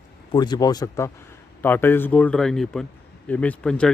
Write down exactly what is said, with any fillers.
पुढची पाहू शकता टाटा एस गोल्ड राईन ही पण एम एच पंचेचाळीस